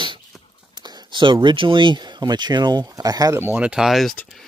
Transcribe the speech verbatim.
So originally on my channel, I had it monetized